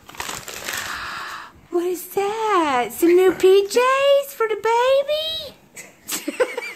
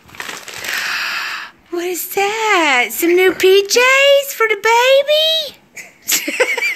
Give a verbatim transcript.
What is that? Some new P Js for the baby?